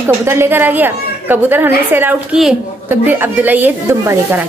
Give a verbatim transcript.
कबूतर लेकर आ गया, कबूतर हमने सेल आउट किए, तब फिर अब्दुल्ला ये दुम्बा लेकर आ